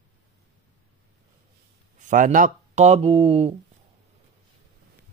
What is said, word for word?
فنقبوا